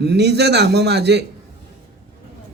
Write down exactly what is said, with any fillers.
निज धाम माझे